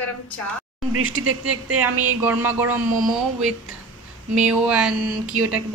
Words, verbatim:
গরম চা। বৃষ্টি দেখতে দেখতে আমি গরমা গরম মোমো উইথ মেও অ্যান্ড কি ওটাকে